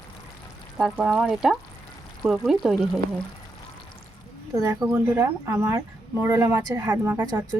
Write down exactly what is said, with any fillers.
তারপর আমার এটা পুরোপুরি তৈরি হয়ে যাবে। তো দেখো বন্ধুরা, আমার মোরলা মাছের হাত মাখা চচ্চড়ি